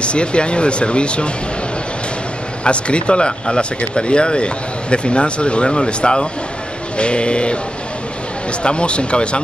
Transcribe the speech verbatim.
Siete años de servicio adscrito a la, a la Secretaría de, de Finanzas del Gobierno del Estado. Eh, estamos encabezando